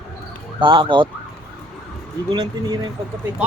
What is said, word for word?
Takot. Hindi ko lang tinira yung pagkape.